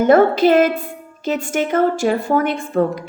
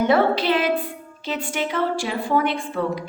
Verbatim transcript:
Hello kids! Kids, take out your phonics book